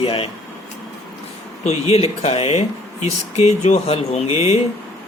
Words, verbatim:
दिया है। तो ये लिखा है इसके जो हल होंगे